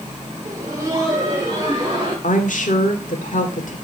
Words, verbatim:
I'm sure the palpitations